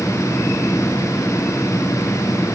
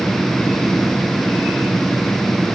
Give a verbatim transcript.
(no speech)